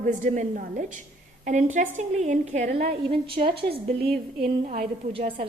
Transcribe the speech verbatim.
wisdom and knowledge. And interestingly, in Kerala, even churches believe in Ayudha Puja,